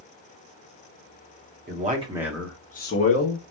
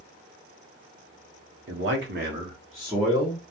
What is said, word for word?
In like manner, soil,